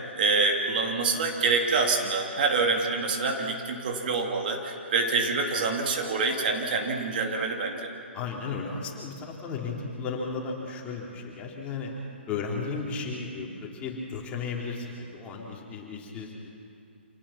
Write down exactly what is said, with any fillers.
Eee, kullanılması da gerekli aslında. Her öğrencinin mesela bir LinkedIn profili olmalı ve tecrübe kazandıkça orayı kendi kendine güncellemeli bence. Aynen öyle. Aslında bir taraftan da LinkedIn kullanımında da şöyle bir şey, gerçekten, hani, öğrendiğin bir şeyi, eee, pratiğe dökemeyebilirsin. Belki o an iş i işsiz